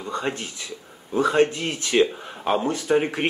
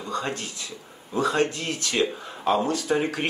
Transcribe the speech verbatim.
Выходите, выходите. А мы стали кричать.